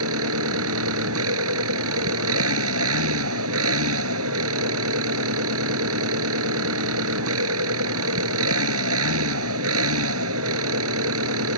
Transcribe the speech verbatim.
(no speech)